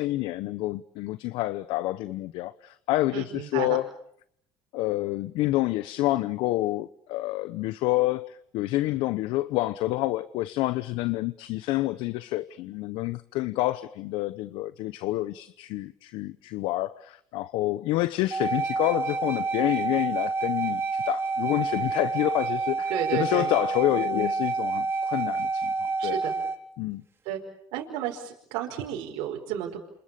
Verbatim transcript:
这一年能够能够尽快的达到这个目标。还有就是说，呃，运动也希望能够呃，比如说有一些运动，比如说网球的话，我我希望就是能能提升我自己的水平，能跟更高水平的这个这个球友一起去去去玩。然后，因为其实水平提高了之后呢，别人也愿意来跟你去打。如果你水平太低的话，其实有的时候找球友也也是一种很困难的情况。是的，嗯，对对。哎，那么刚听你有这么多